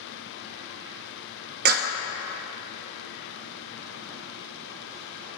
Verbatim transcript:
(no speech)